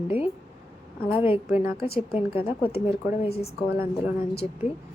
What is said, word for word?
అండి. అలా వేగిపోయినాక చెప్పాను కదా కొత్తిమీర కూడా వేసేసుకోవాలి అందులోనని చెప్పి